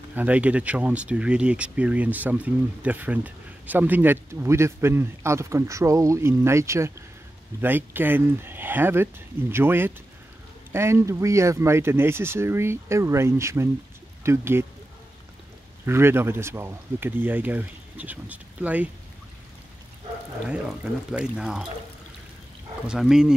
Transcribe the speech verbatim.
and they get a chance to really experience something different, something that would have been out of control in nature. They can have it, enjoy it, and we have made the necessary arrangement to get rid of it as well. Look at Diego, he just wants to play. They are gonna play now, because I mean